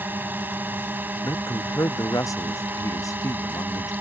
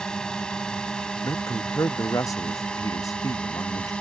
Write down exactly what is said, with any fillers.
Metcalfe heard the rustle of Peter's feet among the trees.